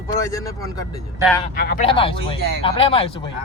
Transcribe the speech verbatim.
supervisor ને phone કરી દેજો આપણે એમાં આવીશું ભાઈ આપણે એમાં આવીશું ભાઈ